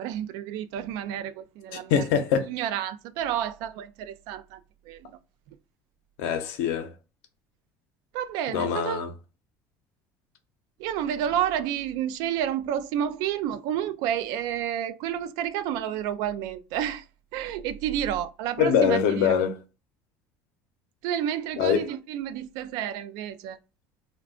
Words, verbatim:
avrei preferito rimanere così nella mia ignoranza, però è stato interessante anche quello. Eh sì, eh. Va bene, No, è ma stato... Io non vedo l'ora di scegliere un prossimo film. Comunque, eh, quello che ho scaricato me lo vedrò ugualmente. E ti dirò, alla fai bene, prossima ti fai dirò. bene. Tu nel mentre Dai. goditi il film di stasera, invece.